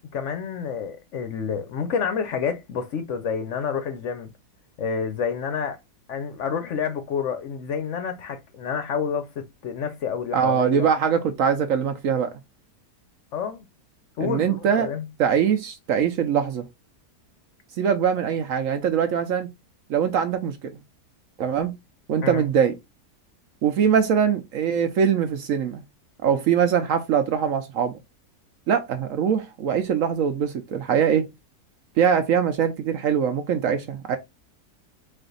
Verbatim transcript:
كمان آه، ال... ممكن اعمل حاجات بسيطة زي ان انا اروح الجيم، آه، زي ان انا أن- اروح لعب كورة، زي ان انا اضحك، ان انا احاول ابسط نفسي او اللي اه دي حواليا. بقى حاجة كنت عايز اكلمك فيها بقى. اه، ان قول قول انت كلام. تعيش تعيش اللحظة. سيبك بقى من اي حاجة. يعني انت دلوقتي مثلا لو انت عندك مشكلة، تمام، وانت امم. متضايق، وفي مثلا إيه فيلم في السينما، او في مثلا حفلة هتروحها مع صحابك، لا روح وعيش اللحظة واتبسط. الحياة ايه، فيها فيها مشاهد كتير حلوة ممكن تعيشها عادي.